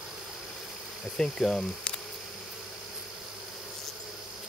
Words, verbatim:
I think um,